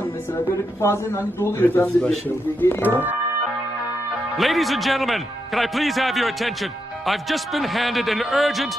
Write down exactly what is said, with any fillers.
Mesela böyle bir bazen hani doluyor, ben de geliyor. Ladies and gentlemen, can I please have your attention? I've just been handed an urgent